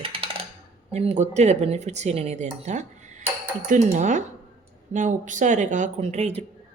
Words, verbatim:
ನಿಮ್ಗೆ ಗೊತ್ತಿದೆ ಬೆನಿಫಿಟ್ಸ್ ಏನೇನಿದೆ ಅಂತ. ಇದನ್ನು ನಾವು ಉಪ್ಸಾರಿಗೆ ಹಾಕ್ಕೊಂಡ್ರೆ ಇದು